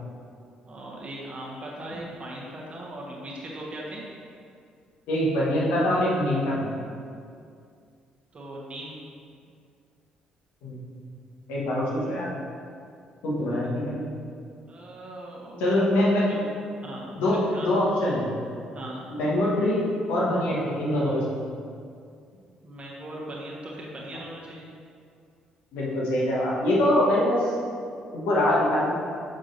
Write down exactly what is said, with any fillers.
और एक आम का था, एक पाइन का था, और बीच के दो क्या थे? एक बनियन का था और एक नीम का था। तो नीम। हम्म, एक बार और सोचो यार, तुम थोड़ा जल्दी कर। अ, चलो मैं मैं चलो। हाँ दो फिर हाँ। दो ऑप्शन है, हाँ। मैंगो ट्री और बनियन ट्री, इन दोनों में से। मैंगो और बनियन, तो फिर बनियन होना चाहिए। बिल्कुल सही जवाब, ये तो मैंने बस तुमको राह दिखा दी।